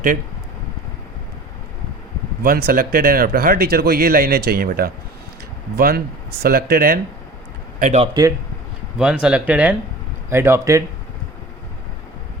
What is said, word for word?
one selected and adopted, her teacher को ये लाइनें चाहिए बेटा, one selected and adopted, one selected and adopted,